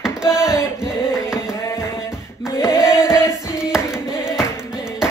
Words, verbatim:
बैठे हैं मेरे